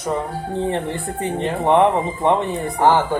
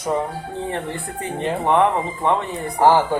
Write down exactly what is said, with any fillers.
Що? Ні, ну якщо ти не плавав, ну плавання є. А, то